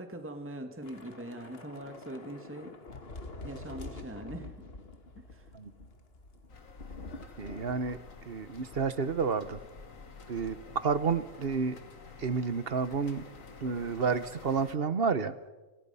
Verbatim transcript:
Kazanma yöntemi gibi yani tam olarak söylediğin şey yaşanmış yani. Yani e, mesela şeyde de vardı. E, karbon e, emilimi, karbon e, vergisi falan filan var ya.